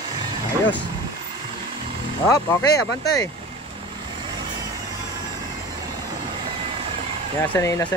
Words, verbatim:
Ayos. Hop, okay, abante. Kaya sanay na